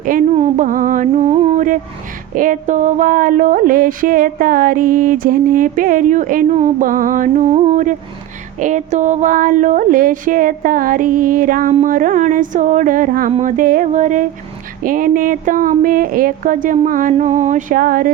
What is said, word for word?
એનું બહાનું રે, એ તો વાલો લેશે તારી જેને પહેર્યું એનું બહાનું રે, એ તો વાલો લેશે તારી. રામ રણ છોડ રામદેવ રે, એને તમે એક જ માનો. શાર